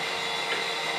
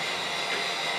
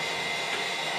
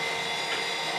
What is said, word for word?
(no speech)